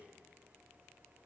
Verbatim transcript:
(no speech)